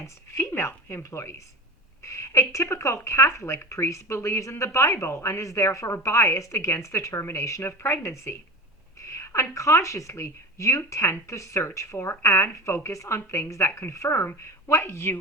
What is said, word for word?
female employees. A typical Catholic priest believes in the Bible and is therefore biased against the termination of pregnancy. Unconsciously, you tend to search for and focus on things that confirm what you